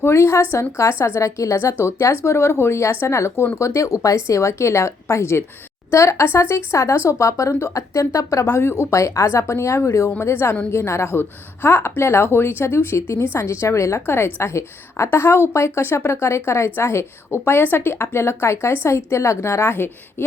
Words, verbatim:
होळी हा सण का साजरा केला जातो, त्याचबरोबर होळी या सणाला कोणकोणते उपाय सेवा केल्या पाहिजेत, तर असाच एक साधा सोपा परंतु अत्यंत प्रभावी उपाय आज आपण या व्हिडिओमध्ये जाणून घेणार आहोत। हा आपल्याला होळीच्या दिवशी तिन्ही सांजेच्या वेळेला करायचा आहे। आता हा उपाय कशा प्रकारे करायचा आहे, उपायासाठी आपल्याला काय काय साहित्य लागणार आहे